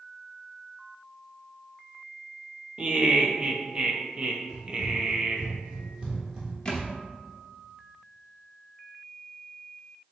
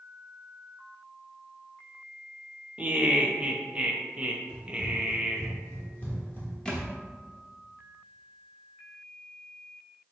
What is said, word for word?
(no speech)